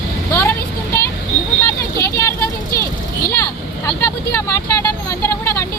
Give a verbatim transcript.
గౌరవిస్తుంటే నువ్వు మాత్రం కేటీఆర్ గురించి ఇలా అల్పబుద్ధిగా మాట్లాడడం అందరం కూడా ఖండి